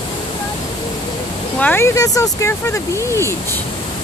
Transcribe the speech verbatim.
Why are you guys so scared for the beach?